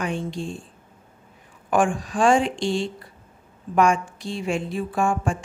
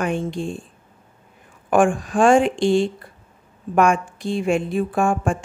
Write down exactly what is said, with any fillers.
आएंगे और हर एक बात की वैल्यू का पता